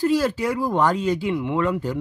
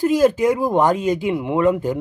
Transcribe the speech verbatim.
ஆஸ்திரிய தேர்வு வாரியத்தின் மூலம் தேர்ந்தெடுக்கப்பட்டது.